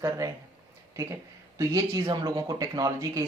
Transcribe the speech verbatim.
कर रहे हैं, ठीक है। तो ये चीज़ हम लोगों को टेक्नोलॉजी के